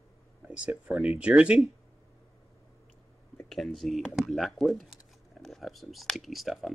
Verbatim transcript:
Except for New Jersey, Mackenzie Blackwood, and we'll have some sticky stuff on